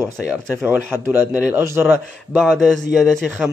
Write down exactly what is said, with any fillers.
سيرتفع الحد الأدنى للأجزر بعد زيادة